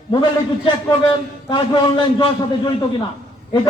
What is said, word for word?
মোবাইলে একটু চেক করবেন তারা কি অনলাইন জুয়ার সাথে জড়িত কিনা। এটা